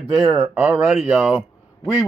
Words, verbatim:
There, alrighty, y'all. We